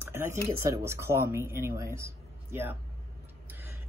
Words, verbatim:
And I think it said it was claw meat anyways. Yeah.